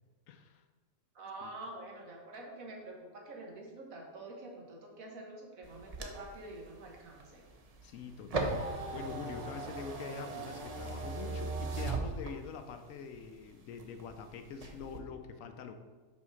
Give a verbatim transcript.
Ah, bueno, ya por ahí, porque me preocupa querer disfrutar todo y que de pronto toque hacerlo supremamente rápido y uno no alcance. Sí, total. Bueno, Julio, entonces te digo que hay cosas que trabajo mucho y quedamos debiendo la parte de, de, de Guatapé, que es lo, lo que falta, lo,